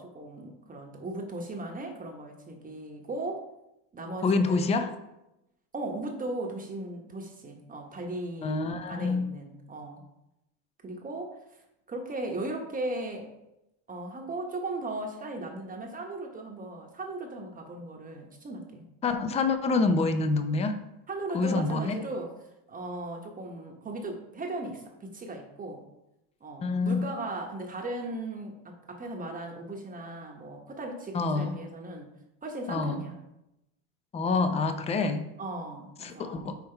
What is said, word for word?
조금 그런 우붓 도시만의 그런 걸 즐기고 거긴 나머지는 도시야? 어 우붓도 도시 도시지. 어 발리 안에 아, 있는 어 그리고 그렇게 여유롭게 어 하고 조금 더 시간이 남는다면 산후루도 한번 산후루도 한번 가보는 거를 추천할게. 산, 산으로는 뭐 있는 동네야? 산후루도 거기서 뭐 해? 마찬가지로 어 조금 거기도 해변이 있어. 비치가 있고 어 음, 물가가 근데 다른 앞- 앞에서 말한 우붓이나 뭐 코타비치 코스에 어, 비해서는 훨씬 싼 어, 편이야. 어, 아, 그래. 어 수, 그래서 뭐,